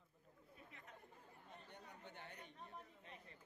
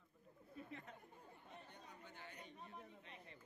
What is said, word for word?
Bye.